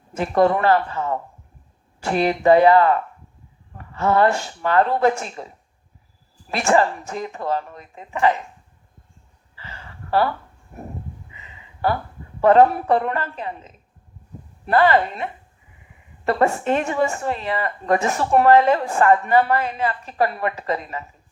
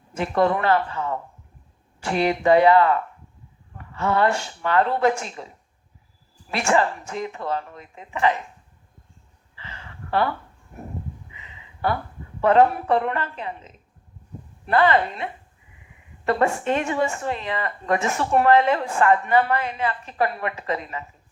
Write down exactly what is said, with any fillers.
જે કરુણા ભાવ, જે દયા, હાશ મારું બચી ગયું, બીજાનું જે થવાનું હોય તે થાય. હા હા પરમ કરુણા ક્યાં ગઈ? ના આવી ને. તો બસ એ જ વસ્તુ અહીંયા ગજસુકુમારે સાધનામાં એને આખી કન્વર્ટ કરી નાખી.